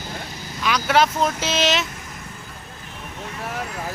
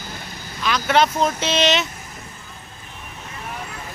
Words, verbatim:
Agra ফোর্টে